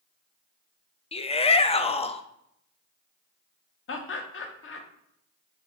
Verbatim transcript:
Yeah!